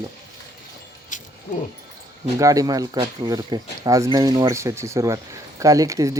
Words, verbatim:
गाडी मालकातर्फे आज नवीन वर्षाची सुरुवात. काल एकतीस